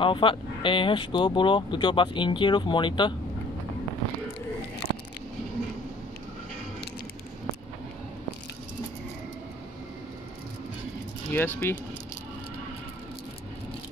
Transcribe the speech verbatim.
Alphard A H dua puluh tujuh belas inci roof monitor. U S B.